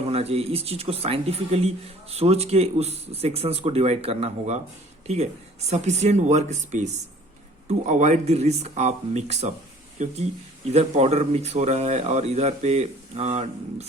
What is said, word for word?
होना चाहिए, इस चीज को साइंटिफिकली सोच के उस सेक्शंस को डिवाइड करना होगा, ठीक है। Sufficient work space to avoid the risk of mix up, क्योंकि इधर पाउडर मिक्स हो रहा है और इधर पे